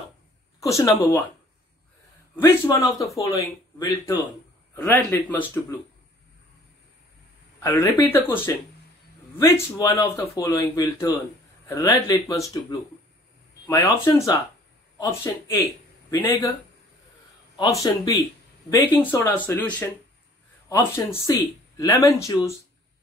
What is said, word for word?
Question number one. Which one of the following will turn red litmus to blue? I will repeat the question. Which one of the following will turn red litmus to blue? My options are option A, vinegar, option B, baking soda solution, option C, lemon juice,